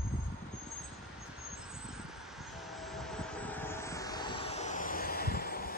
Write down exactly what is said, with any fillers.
(no speech)